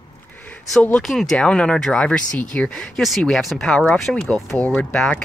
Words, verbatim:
So looking down on our driver's seat here, you'll see we have some power option. We go forward, back,